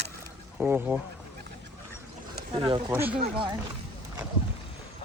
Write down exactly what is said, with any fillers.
Ого. Як ваш?